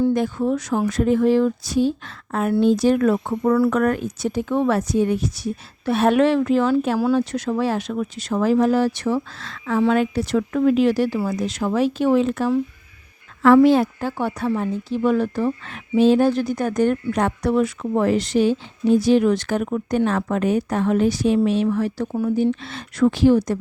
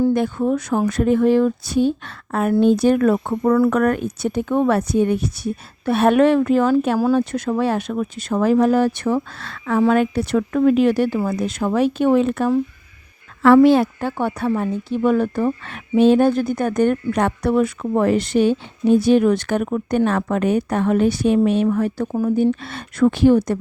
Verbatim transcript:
দেখো সংসারী হয়ে উঠছি আর নিজের লক্ষ্য পূরণ করার ইচ্ছেটাকেও বাঁচিয়ে রেখেছি। তো হ্যালো এভরিওয়ান, কেমন আছো সবাই? আশা করছি সবাই ভালো আছো। আমার একটা ছোট্ট ভিডিওতে তোমাদের সবাইকে ওয়েলকাম। আমি একটা কথা মানি, কি বলো তো, মেয়েরা যদি তাদের প্রাপ্তবয়স্ক বয়সে নিজে রোজগার করতে না পারে তাহলে সে মেয়ে হয়তো কোনো দিন সুখী হতে